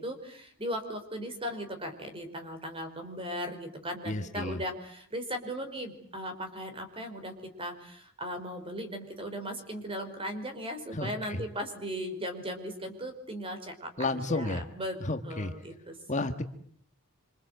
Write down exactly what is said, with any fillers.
itu di waktu-waktu diskon gitu Kak, kayak di tanggal-tanggal kembar gitu kan dan Iya kita sih. udah riset dulu nih, eee, pakaian apa yang udah kita, eee, mau beli dan kita udah masukin ke dalam keranjang ya, supaya nanti Oke. pas di jam-jam diskon tuh tinggal check out Langsung ya? aja, Oke. betul itu Wah ti sih.